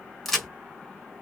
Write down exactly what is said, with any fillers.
(no speech)